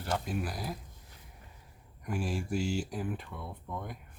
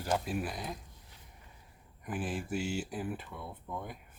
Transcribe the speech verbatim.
up in there. We need the M twelve by